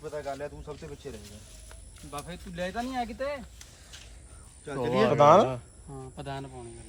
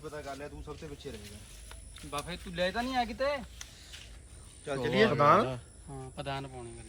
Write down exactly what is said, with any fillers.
ਪਤਾ ਕਰ ਲਿਆ ਤੂੰ ਸਭ ਤੋਂ ਪਿੱਛੇ ਰਹੇਗਾ ਬਾ ਫਿਰ ਤੂੰ ਲੈ ਤਾਂ ਨਹੀਂ ਆ ਕਿਤੇ ਚੱਲ ਚਲੀਏ ਪ੍ਰਧਾਨ ਹਾਂ ਪ੍ਰਧਾਨ ਪਾਉਣੀ